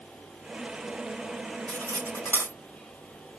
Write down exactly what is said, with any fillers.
(no speech)